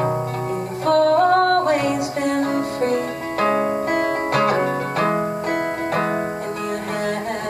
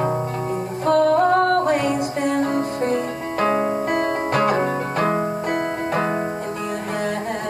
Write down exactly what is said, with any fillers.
You've always been free.